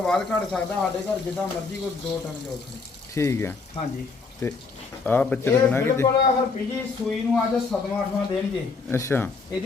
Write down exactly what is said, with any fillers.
ਬਾਅਦ ਘੜ ਸਕਦਾ ਸਾਡੇ ਘਰ ਜਿੱਦਾਂ ਮਰਜ਼ੀ ਕੋਈ ਦੋ ਟਨ ਜੋ ਠੀਕ ਹੈ ਹਾਂਜੀ ਤੇ ਆ ਬੱਚੇ ਲੱਗਣਾ ਕਿ ਬਿਲਕੁਲ ਹਰਪੀ ਜੀ ਸੂਈ ਨੂੰ ਅੱਜ ਸਤਵਾਂ ਅੱਠਵਾਂ ਦੇਣਗੇ ਅੱਛਾ